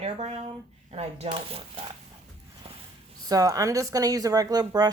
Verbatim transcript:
brown, and I don't want that. So I'm just going to use a regular brush